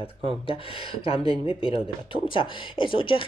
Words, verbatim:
რა თქმა უნდა, რამდენიმე პიროვნება. თუმცა ეს ოჯახი